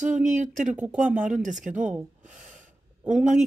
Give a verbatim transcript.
通に言ってるココアもあるんですけど、音楽